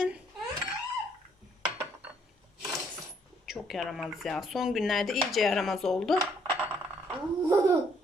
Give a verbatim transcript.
Çok yaramaz ya. Son günlerde iyice yaramaz oldu.